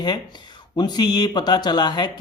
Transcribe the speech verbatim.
हैं उनसे ये पता चला है